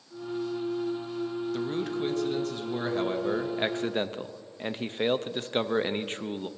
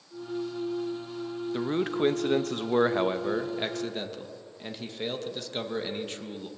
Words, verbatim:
The rude coincidences were, however, accidental, and he failed to discover any true